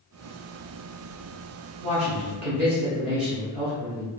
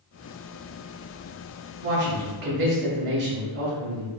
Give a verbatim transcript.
Washington convinced that the nation would ultimately